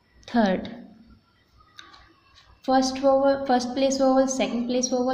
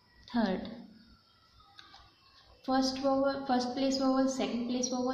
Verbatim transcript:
Third, first vowel, first place vowel, second place vowel,